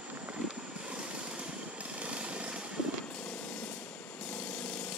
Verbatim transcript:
(no speech)